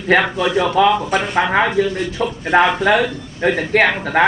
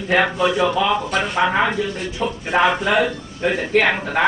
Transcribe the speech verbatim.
แถบตัวโจมก็เป็นปัญหายืนในชุบกระดาษเลยในแต่แก้งกระดาษ